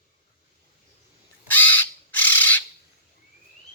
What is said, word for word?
(no speech)